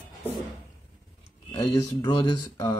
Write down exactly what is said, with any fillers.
I just draw this uh,